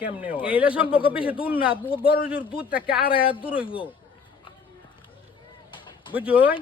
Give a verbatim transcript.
কেমনে হয় এইলা সম্পর্ক বেশি দূর না বড় জোর দূর থেকে আড়াই হাত দূর হইব বুঝছো